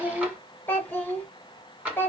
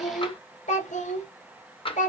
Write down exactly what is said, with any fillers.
Betty.